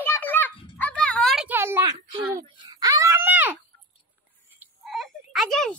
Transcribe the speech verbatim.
अब और खेलना अब आने अजय